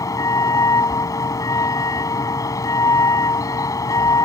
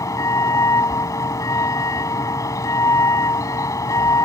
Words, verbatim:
(no speech)